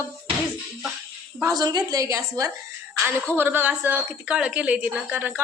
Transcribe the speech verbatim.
भाजून घेतलंय गॅसवर आणि खोबरं बघा असं किती काळं केलंय तिनं, कारण